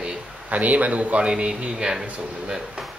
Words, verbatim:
คราวนี้มาดูกรณีที่งานเป็นศูนย์หนึ่งเลย